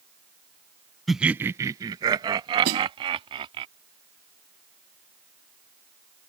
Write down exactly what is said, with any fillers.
(no speech)